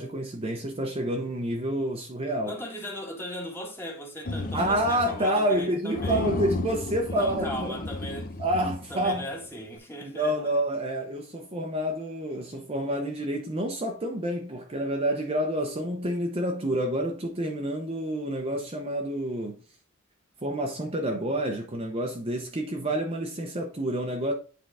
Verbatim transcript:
de coincidência está chegando num nível surreal. Eu tô dizendo, eu tô dizendo você, você tá. Ah, tá, eu entendi que tava de você falar. Não, calma, também, ah, também tá. Não é assim. Não, não, é, eu sou formado, eu sou formado em Direito, não só também, porque na verdade graduação não tem literatura. Agora eu tô terminando um negócio chamado formação pedagógica, um negócio desse que equivale a uma licenciatura, é um negócio